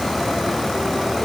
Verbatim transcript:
(no speech)